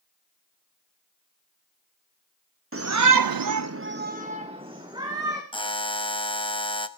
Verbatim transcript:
(no speech)